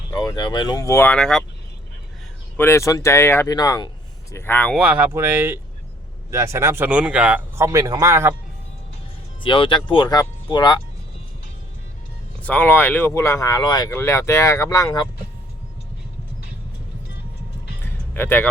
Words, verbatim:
เราจะไปล้มวัวนะครับผู้ใดสนใจครับพี่น้องสิหางวัวครับผู้ใดอยากสนับสนุนกับคอมเมนต์เข้ามาครับเจียวจักพูดครับผู้ละสองร้อยหรือว่าผู้ละห้าร้อยกันแล้วแต่กำลังครับแล้วแต่